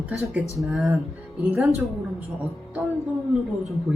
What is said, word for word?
못하셨겠지만 인간적으로는 좀 어떤 분으로 좀 보이세요?